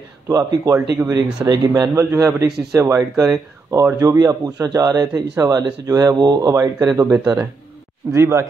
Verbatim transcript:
तो आपकी क्वालिटी की भी रिस्क रहेगी। मैनुअल जो है आप रिस्क इससे अवॉइड करें, और जो भी आप पूछना चाह रहे थे इस हवाले से जो है वो अवॉइड करें तो बेहतर है जी। बाकी